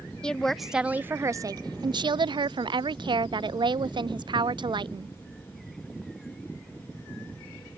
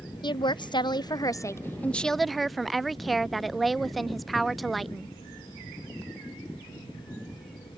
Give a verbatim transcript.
He had worked steadily for her sake, and shielded her from every care that it lay within his power to lighten.